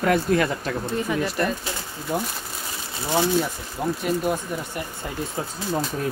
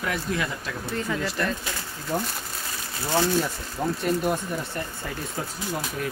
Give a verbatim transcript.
price দুই হাজার টাকা পড়বে এবং লংই আছে, লং চেন দেওয়া আছে, যারা সাইডে ইউজ করছেন লং করে